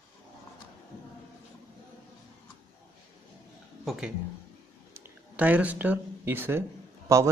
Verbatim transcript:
Okay. Thyristor is a power